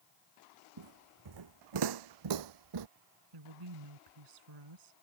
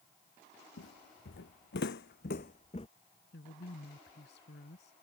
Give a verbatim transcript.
There will be no peace for us.